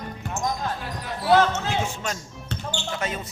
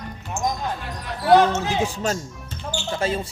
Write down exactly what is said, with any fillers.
Oh, di Guzman. Saka yung